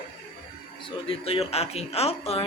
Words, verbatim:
So, dito yung aking altar.